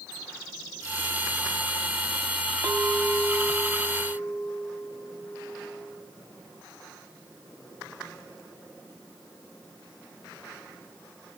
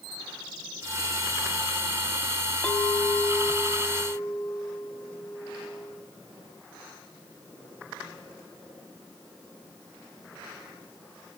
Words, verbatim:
(no speech)